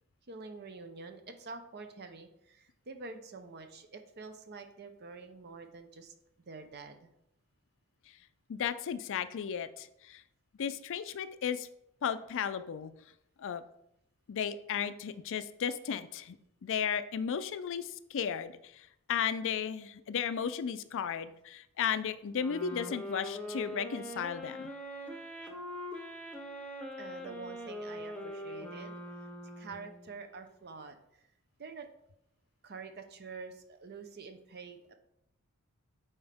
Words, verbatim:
Healing reunion, it's awkward heavy. They buried so much, it feels like they're burying more than just their dead. That's exactly it. The estrangement is palpable. Uh, they aren't just distant, they're emotionally scared. And they, they're emotionally scarred, and the movie doesn't rush to reconcile them. Uh, the one thing I appreciated, the character are flawed. They're not caricatures. Lucy in Peg,